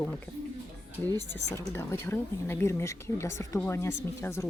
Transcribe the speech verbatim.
двісті сорок дев'ять гривень. Набір мішків для сортування сміття з рук.